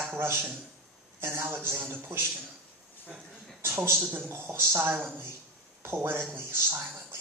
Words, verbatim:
Russian and Alexander Pushkin toasted them silently, poetically, silently.